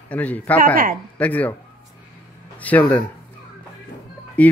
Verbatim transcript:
Energy. Power pad. Lexio. Sheldon.